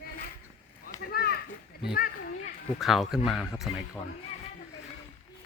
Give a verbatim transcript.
มีภูเขาขึ้นมานะครับสมัยก่อน